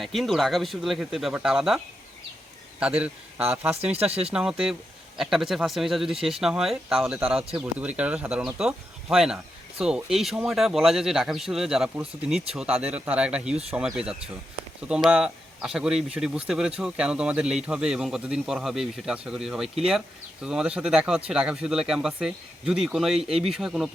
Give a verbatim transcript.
কিন্তু ঢাকা বিশ্ববিদ্যালয়ের ক্ষেত্রে ব্যাপারটা আলাদা। তাদের ফার্স্ট সেমিস্টার শেষ না হতে, একটা ব্যাচের ফার্স্ট সেমিস্টার যদি শেষ না হয় তাহলে তারা হচ্ছে ভর্তি পরীক্ষাটা সাধারণত হয় না। সো এই সময়টা বলা যায় যে ঢাকা বিশ্ববিদ্যালয়ে যারা প্রস্তুতি নিচ্ছ তাদের তারা একটা হিউজ সময় পেয়ে যাচ্ছ। সো তোমরা আশা করি বিষয়টি বুঝতে পেরেছো কেন তোমাদের লেট হবে এবং কতদিন পর হবে, এই বিষয়টি আশা করি সবাই ক্লিয়ার। তো তোমাদের সাথে দেখা হচ্ছে ঢাকা বিশ্ববিদ্যালয় ক্যাম্পাসে। যদি কোনো এই বিষয়ে কোনো